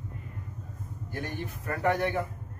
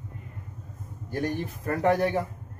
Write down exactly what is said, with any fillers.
ये लीजिए फ्रंट आ जाएगा,